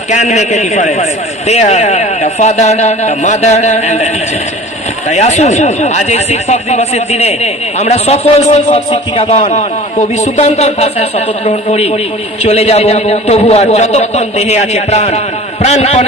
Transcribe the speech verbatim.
can make a difference. They are the father, the mother and the teacher. তাই আসুন আজ এই শিক্ষক দিবসের দিনে আমরা সকল শিক্ষক শিক্ষিকাগণ কবি সুকান্তের ভাষায় শপথ গ্রহণ করি। চলে যাব তবু আর যতক্ষণ দেহে আছে প্রাণ, প্রাণপণে